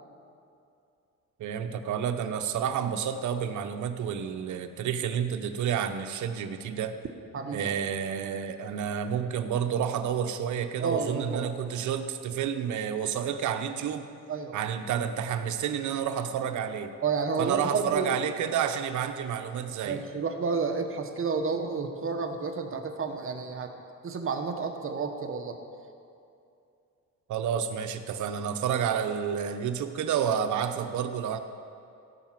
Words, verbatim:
فهمتك. اه لا ده انا الصراحه انبسطت قوي بالمعلومات والتاريخ اللي انت اديتولي عن الشات جي بي تي ده. حبيبي. آه انا ممكن برضو اروح ادور شويه كده، اه واظن ان انا اه كنت شفت فيلم آه، وثائقي على اليوتيوب ايوه. عن البتاع ده. انت حمستني ان انا اروح اتفرج عليه، اه يعني فانا والله اروح اتفرج عليه برضه. كده عشان يبقى عندي معلومات زي. ماشي، روح بقى ابحث كده ودور واتفرج على فيديوهات، انت هتفهم يعني، هتكتسب معلومات اكتر واكتر والله. خلاص ماشي اتفقنا، انا هتفرج على ال- اليوتيوب كده وابعت لك برضو لو